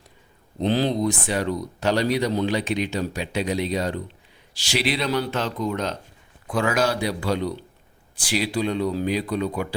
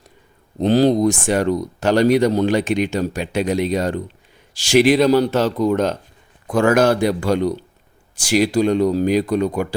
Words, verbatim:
ఉమ్ము ఊశారు, తల మీద ముండ్ల కిరీటం పెట్టగలిగారు. శరీరమంతా కూడా కొరడా దెబ్బలు, చేతులలో మేకులు కొట్ట